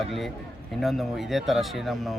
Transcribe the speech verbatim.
ಆಗಲಿ ಇನ್ನೊಂದು ಇದೇ ಥರ ಶ್ರೀರಾಮನವಮಿ